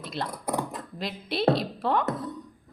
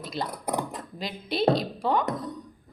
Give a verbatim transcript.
வெட்டிக்கலாம். வெட்டி இப்போ